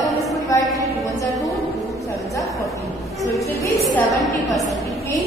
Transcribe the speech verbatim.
So this will divide into two ones are two, two sevens are fourteen. So it will be seventy percent.